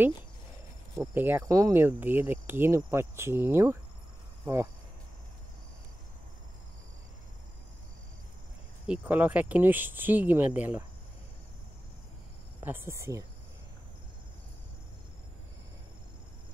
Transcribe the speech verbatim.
Vou pegar com o meu dedo aqui no potinho, ó. E coloca aqui no estigma dela, ó. Passa assim, ó.